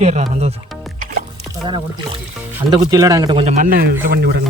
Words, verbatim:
சந்தோஷம் அந்த குச்சி இல்லடா, அங்கிட்ட கொஞ்சம் மண்ணை இது பண்ணி விடணும்.